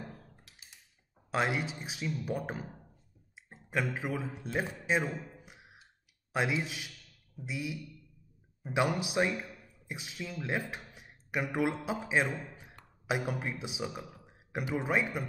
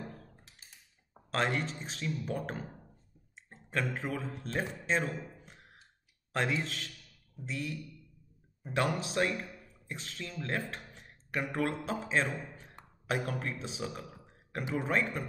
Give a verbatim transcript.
I reach extreme bottom, control left arrow, I reach the downside, extreme left, control up arrow, I complete the circle. Control right, control